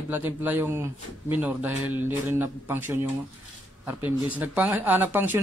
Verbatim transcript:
Timpla-timpla yung minor dahil hindi rin na-function yung R P M gauge. Nagpang, ah, nag-function